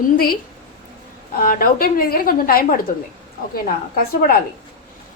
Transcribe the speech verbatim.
ఉంది, డౌట్ ఏం లేదు కానీ కొంచెం టైం పడుతుంది. ఓకేనా, కష్టపడాలి.